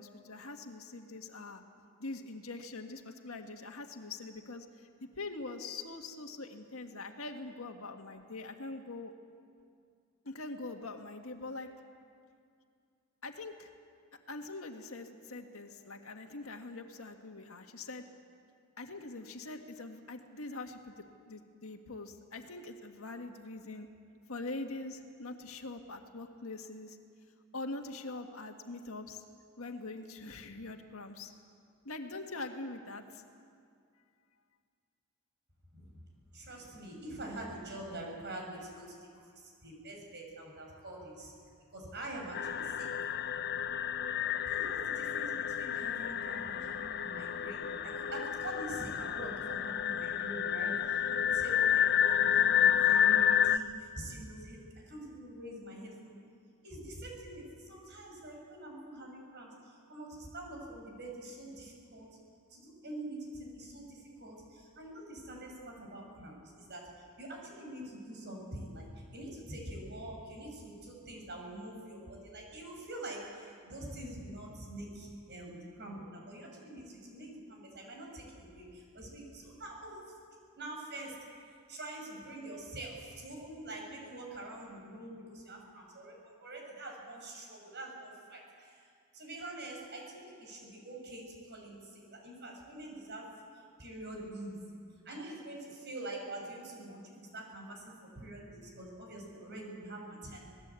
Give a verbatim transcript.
hospital, I had to receive this uh this injection, this particular injection. I had to receive it because the pain was so so so intense that I can't even go about my day. I can't go I can't go about my day. But like, I think, and somebody said said this, like, and I think I one hundred percent agree with her. She said, I think it's a, she said it's a, I, this is how she put the, the, the post. I think it's a valid reason for ladies not to show up at workplaces or not to show up at meetups when going to period cramps. Like, don't you agree with that? Trust me, if I had a job that required me to go to the office to pay best bet, I would have called in sick because I am actually sick. The difference between having cramp and my brain. I could, I could call in sick and work from my brain, right? I would say, oh my god, I'm very deep, serious headache. I can't even raise my head from it. It's the same thing. It's sometimes like when I'm not having cramps, when I want to stand up from the bed, it's so difficult. To do any little thing is so difficult. And you know the saddest part about cramps is that you actually need to do something. Like, you need to take a walk, you need to do things that will move your body. Like, you will feel like those things will not make um, the cramp better, but you actually need to, to make the cramp better. It might not take it away, but speak. So now, now first, trying to bring yourself to like maybe walk around the room because you have cramps already. Already, that's one struggle, that's one fight. To be honest, I think it should be okay to call in sick. That in fact, women deserve period leave. I'm just going to feel like we're doing too much if we start canvassing for period leave because obviously already we have maternity.